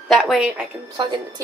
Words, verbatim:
That way I can plug in the T V.